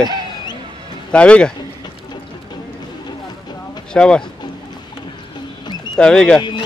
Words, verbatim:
Tá vendo? Chama. Tá vendo?